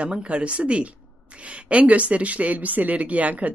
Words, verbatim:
adamın karısı değil. En gösterişli elbiseleri giyen kadın